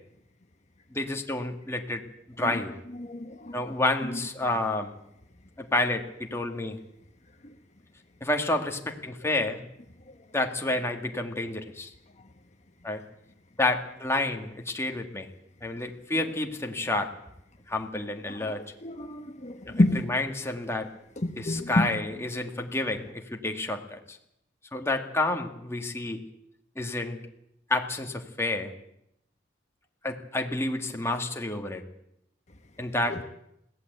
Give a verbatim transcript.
They just don't let it drive. Now, once uh, a pilot, he told me, if I stop respecting fare, that's when I become dangerous, right? That line, it stayed with me. I mean, like, fear keeps them sharp, humble, and alert. You know, it reminds them that the sky isn't forgiving if you take shortcuts. So that calm we see isn't absence of fear. I, I believe it's the mastery over it. And that